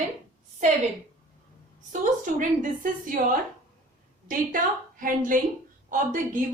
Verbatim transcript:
seven. So student, this is your data handling of the given